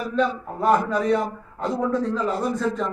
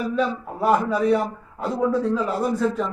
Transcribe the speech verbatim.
എല്ലാം അള്ളാഹുവിനറിയാം. അതുകൊണ്ട് നിങ്ങൾ അതനുസരിച്ചാണ്